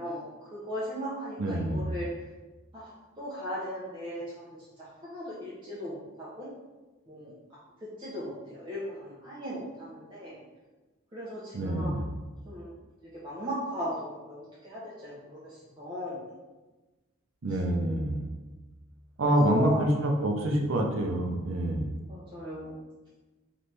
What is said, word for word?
어 그걸 생각하니까 네. 이거를 '아 또 가야 되는데.' 저는 진짜 하나도 읽지도 못하고 뭐 아 듣지도 못해요. 일본어는 아예 못하는데 그래서 제가 네. 좀 되게 막막하더라고요. 어떻게 해야 될지를 모르겠어서. 네네. 아 막막할 그래서 수밖에 없으실 것 같아요. 예. 맞아요.